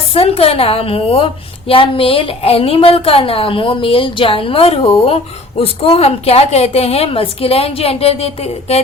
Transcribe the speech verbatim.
Person का नाम हो या मेल एनिमल का नाम हो, मेल जानवर हो, उसको हम क्या कहते हैं? मस्कुलाइन जेंडर देते कहते